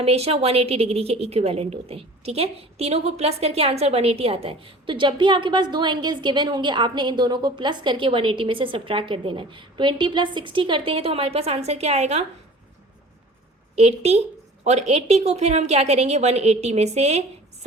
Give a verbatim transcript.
हमेशा एक सौ अस्सी डिग्री के इक्विवेलेंट होते हैं, ठीक है। तीनों को प्लस करके आंसर एक सौ अस्सी आता है। तो जब भी आपके पास दो एंगल्स गिवन होंगे आपने इन दोनों को प्लस करके एक सौ अस्सी में से सब्ट्रैक्ट कर देना है। ट्वेंटी प्लस सिक्सटी करते हैं तो हमारे पास आंसर क्या आएगा, अस्सी, और अस्सी को फिर हम क्या करेंगे एक सौ अस्सी में से